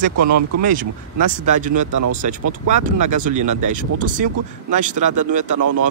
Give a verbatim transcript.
econômico mesmo, na cidade no etanol sete ponto quatro, na gasolina dez ponto cinco, na estrada no etanol nove